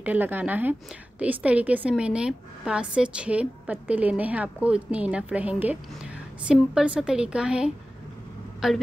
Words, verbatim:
लगाना है। तो इस तरीके से मैंने पाँच से छः पत्ते लेने हैं, आपको इतने इनफ रहेंगे। सिंपल सा तरीका है।